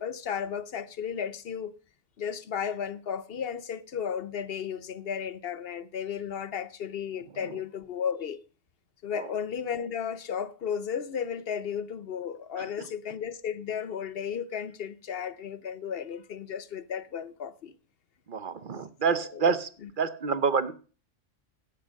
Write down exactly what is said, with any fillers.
Starbucks actually lets you just buy one coffee and sit throughout the day using their internet. They will not actually tell you to go away. So whe- only when the shop closes, they will tell you to go. Or else you can just sit there whole day. You can chit chat and you can do anything just with that one coffee. Wow, that's that's that's number one.